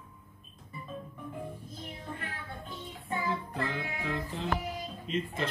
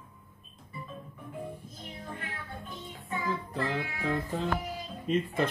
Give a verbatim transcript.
You have a piece of plastic. It's the